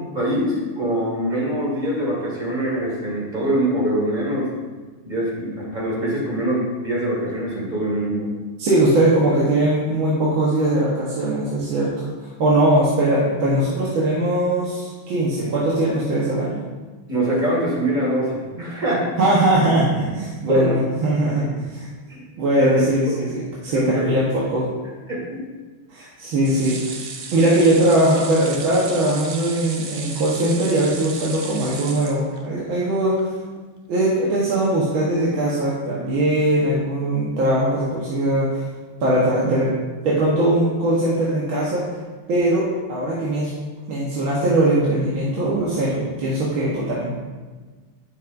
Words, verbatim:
Un país con menos días de vacaciones en todo el mundo, o menos días, a los países con menos días de vacaciones en todo el mundo. Sí, ustedes como que tienen muy pocos días de vacaciones, es cierto. O no, espera, pues nosotros tenemos quince. ¿Cuántos tienen ustedes al año? Nos acaban de subir a doce. Bueno, bueno, sí, sí, sí, sí cambia un poco. Sí, sí. Mira que yo trabajo, bueno, estaba trabajando en, en call center y ahora estoy buscando como algo nuevo. Al- Algo, he, he pensado buscar desde casa también, algún trabajo que se consiga para tra- de, de pronto un call center en casa, pero ahora que me mencionaste lo del emprendimiento, no sé, pienso que total.